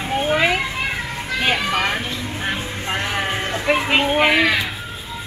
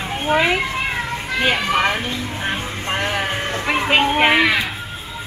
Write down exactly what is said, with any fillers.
muối, nè mở à, mở cái cái